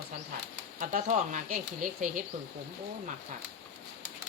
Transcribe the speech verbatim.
สันถัดอัตตาทองนะแกงขี้เล็กใส่เห็ดผึ่งผมโอ้หมักผัก